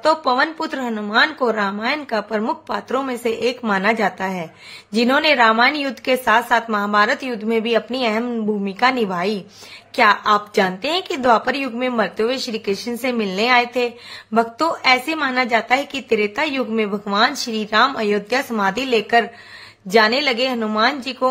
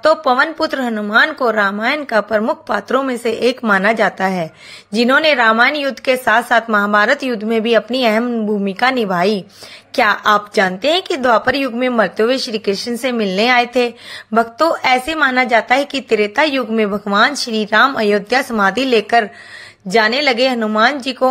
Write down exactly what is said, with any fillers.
तो पवन पुत्र हनुमान को रामायण का प्रमुख पात्रों में से एक माना जाता है, जिन्होंने रामायण युद्ध के साथ साथ महाभारत युद्ध में भी अपनी अहम भूमिका निभाई। क्या आप जानते हैं कि द्वापर युग में मरते हुए श्री कृष्ण से मिलने आए थे? भक्तों, ऐसे माना जाता है कि त्रेता युग में भगवान श्री राम अयोध्या समाधि लेकर जाने लगे हनुमान जी को